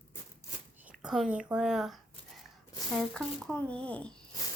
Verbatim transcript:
이 콩이고요. 빨간 콩이